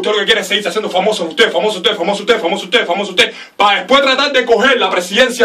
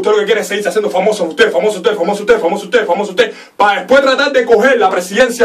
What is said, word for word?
Usted lo que quiere es seguirse haciendo famoso usted, famoso usted, famoso usted, famoso usted, famoso usted, para después tratar de coger la presidencia